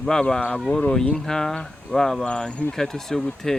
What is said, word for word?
baba aboroye inka baba nk'imikatusi yo gutera